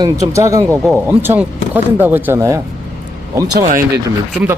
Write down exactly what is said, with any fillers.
좀 작은 거고 엄청 커진다고 했잖아요. 엄청 아닌데 좀 좀 더